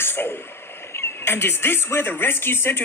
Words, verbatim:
And is this where the rescue center